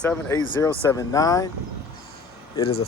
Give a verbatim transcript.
seven eight zero seven nine. It is a